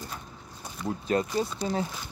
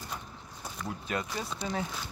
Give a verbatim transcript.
Будьте ответственны.